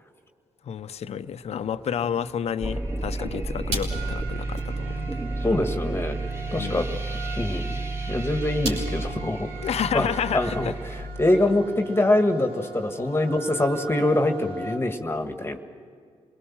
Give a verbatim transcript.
面白いですね。アマプラはそんなに確か月額料金高くなかったと思って。そうですよね。確か、うん、いや全然いいんですけどあの映画目的で入るんだとしたらそんなにどうせサブスクいろいろ入っても見れねえしなみたいな